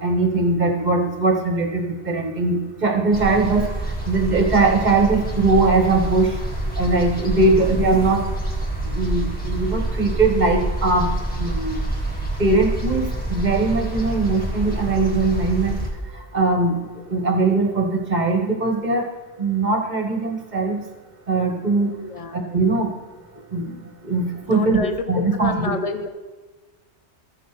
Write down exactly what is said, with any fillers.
anything that what's what's related with parenting. Ch- the child just the, the chi- child just grow as a bush, uh, like they they are not mm, you know treated like a mm, parent who is very much you know emotionally available, very much um, available for the child because they are not ready themselves uh, to Yeah. uh, you know mm, fulfill Not this ready to uh, focus on responsibility. other